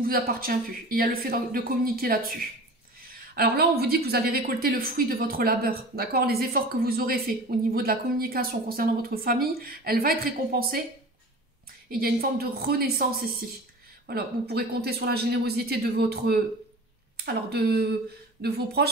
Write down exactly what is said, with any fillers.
ne vous appartient plus. Il y a le fait de communiquer là-dessus. Alors là, on vous dit que vous allez récolter le fruit de votre labeur, d'accord? Les efforts que vous aurez faits au niveau de la communication concernant votre famille, elle va être récompensée. Et il y a une forme de renaissance ici. Voilà, vous pourrez compter sur la générosité de votre, alors de, de vos proches.